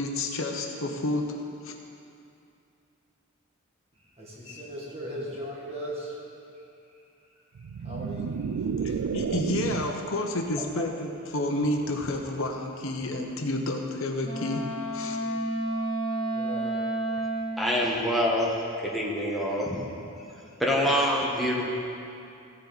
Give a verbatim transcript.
It's just for food. I see Sinister has joined us. Howdy. Yeah, of course it is better for me to have one key and you don't have a key. I am well, good evening all. Been a long view.